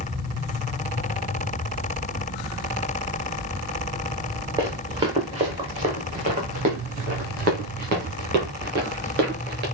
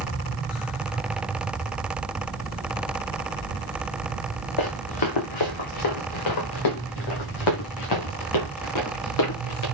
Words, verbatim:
(no speech)